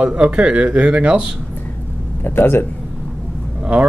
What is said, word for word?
Okay, anything else? That does it. All right.